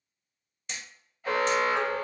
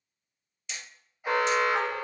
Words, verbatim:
(no speech)